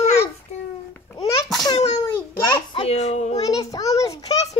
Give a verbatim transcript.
Next time when we get, a, when it's almost Christmas.